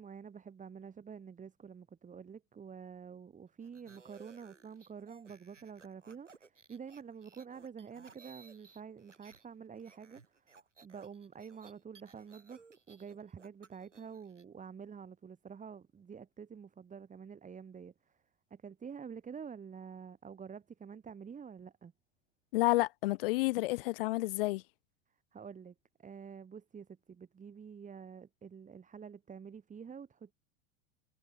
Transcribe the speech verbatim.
معينة باحب أعملها شبه النجريسكو لمّا كنت باقول لِك، و وفي مكرونة اسمها مكرونة مبكبكة لو تعرفيها، دي دايمًا لمّا باكون قاعدة زهقانة كده مش عاي مش عارفة أعمل أي حاجة، باقوم قايمة على طول داخلة المطبخ وجايبة الحاجات بتاعتها و وأعملها على طول، الصراحة دي أكلتي المفضلة كمان الأيام ديّة. أكلتيها قبل كده والّا أو جربتِ كمان تعمليها والّا لأ؟ لا لا، ما تقولي لي طريقتها تتعمل ازاي؟ هاقول لِك، آآ بُصّي يا ستي، بتجيبي آه، ال الحلة اللي بتعملي فيها وتحطي